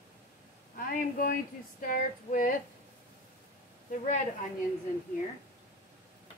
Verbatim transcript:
I am going to start with the red onions in here.